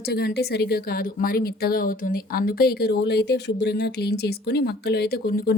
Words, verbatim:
పచ్చగా అంటే సరిగ్గా కాదు, మరి మెత్తగా అవుతుంది. అందుకే ఇక రోలు అయితే శుభ్రంగా క్లీన్ చేసుకొని మక్కలు అయితే కొన్ని కొన్ని